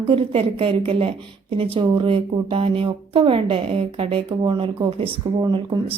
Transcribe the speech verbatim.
ഒരു തിരക്കായിരിക്കും അല്ലേ. പിന്നെ ചോറ് കൂട്ടാൻ ഒക്കെ വേണ്ടേ, കടയ്ക്ക് പോകണവർക്കും ഓഫീസിലേക്ക് പോകണവർക്കും